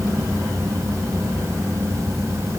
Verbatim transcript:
(no speech)